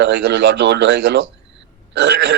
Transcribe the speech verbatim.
হয়ে গেল, লন্ডভন্ড হয়ে গেল।